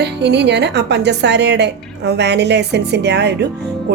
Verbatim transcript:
ഇനി ഞാൻ ആ പഞ്ചസാരയുടെ വാനില എസൻസിൻ്റെ ആ ഒരു